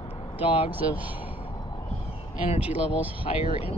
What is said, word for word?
dogs of energy levels higher in